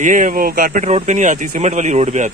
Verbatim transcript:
ये वो carpet road पे नहीं आती, सीमेंट वाली रोड पे आती।